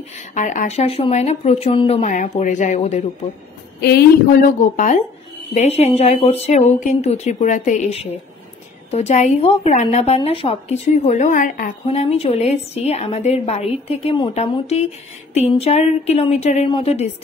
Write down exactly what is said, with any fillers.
আর আসার সময় না প্রচন্ড মায়া পড়ে যায় ওদের উপর। এই হলো গোপাল, বেশ এনজয় করছে ও কিন্তু ত্রিপুরাতে এসে। তো যাই হোক, রান্না বান্না সবকিছুই হলো। আর এখন আমি চলে এসেছি আমাদের বাড়ির থেকে মোটামুটি তিন চার কিলোমিটারের মতো ডিস্টেন্স